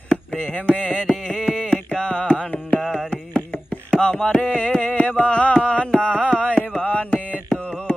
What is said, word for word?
প্রেমেরি কান্ডারি আমারে বাহানায় বানে তো